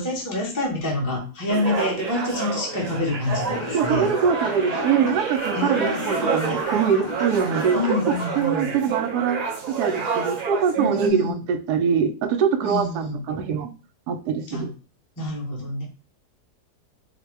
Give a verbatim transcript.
選手のおやつタイムみたいなのが早めで、意外とちゃんとしっかり食べる感じで。食べるそう食べる。うん、なんかこうカロリーすごいからね、すごい良いので、結構バラバラみたいですけど、そうそうおにぎり持ってったり、あとちょっとクロワッサンとかの日もあったりする。なるほどね。